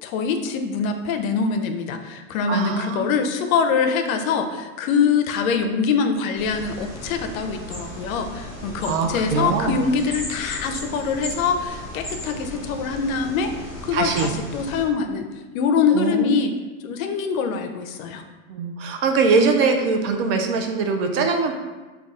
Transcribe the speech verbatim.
저희 집 문 앞에 내놓으면 됩니다. 그러면은 아. 그거를 수거를 해 가서 그 다회 용기만 관리하는 업체가 따로 있더라고요. 그럼 그 아 업체에서 그 그래요? 용기들을 다 수거를 해서 깨끗하게 세척을 한 다음에 그걸 다시. 다시 또 사용하는 요런 오. 흐름이 좀 생긴 걸로 알고 있어요. 음. 아 그러니까 예전에 그 방금 말씀하신 대로 그 짜장면